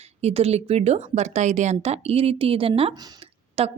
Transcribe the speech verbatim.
ಇದ್ರ ಲಿಕ್ವಿಡ್ಡು ಬರ್ತಾ ಇದೆ ಅಂತ. ಈ ರೀತಿ ಇದನ್ನು ತಕ್